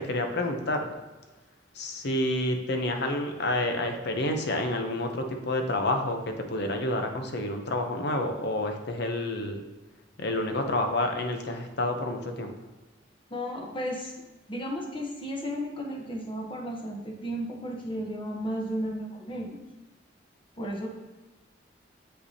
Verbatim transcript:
Quería preguntar si tenías al- a- a experiencia en algún otro tipo de trabajo que te pudiera ayudar a conseguir un trabajo nuevo o este es el, el único trabajo en el que has estado por mucho tiempo. No, pues digamos que sí es el único en el que he estado por bastante tiempo porque ya llevo más de un año con ellos. Por eso